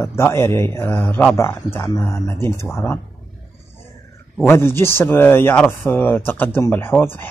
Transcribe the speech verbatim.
الدائري الرابع نتاع مدينة وهران، وهذا الجسر يعرف تقدم الحوض